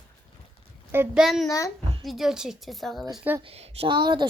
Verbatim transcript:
E, benden video çekeceğiz arkadaşlar. Şu an arkadaşlar